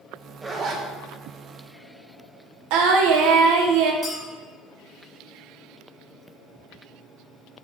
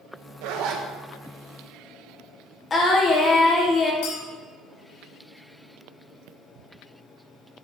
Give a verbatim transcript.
Oh yeah, yeah.